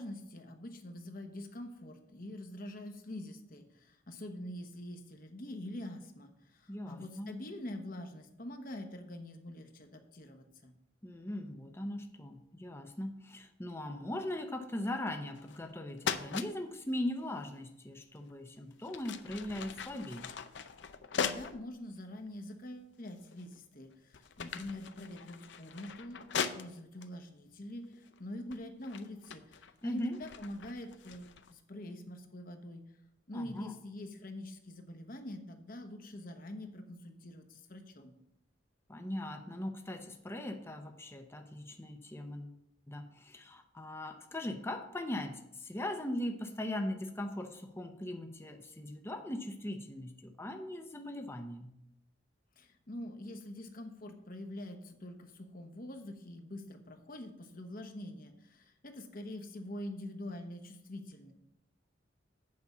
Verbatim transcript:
влажности обычно вызывают дискомфорт и раздражают слизистые, особенно если есть аллергия или астма. Ясно. А вот стабильная влажность помогает организму легче адаптироваться. Mm-hmm, вот оно что, ясно. Ну а можно ли как-то заранее подготовить организм к смене влажности, чтобы симптомы проявлялись слабее? Да, можно заранее закалять слизистые. Например, проветривать комнату, использовать увлажнители, но и гулять на улице. А mm-hmm. иногда помогает спрей с морской водой. Ну ага. или если есть хронические заболевания, тогда лучше заранее проконсультироваться с врачом. Понятно. Ну, кстати, спрей это вообще это отличная тема. Да. А, скажи, как понять, связан ли постоянный дискомфорт в сухом климате с индивидуальной чувствительностью, а не с заболеванием? Ну, если дискомфорт проявляется только в сухом воздухе и быстро проходит после увлажнения, это, скорее всего, индивидуальная чувствительность.